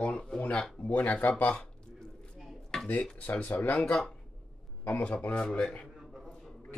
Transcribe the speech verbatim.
con una buena capa de salsa blanca. Vamos a ponerle